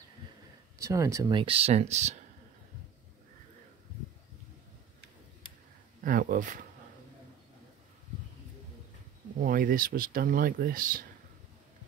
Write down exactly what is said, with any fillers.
trying to make sense out of why this was done like this.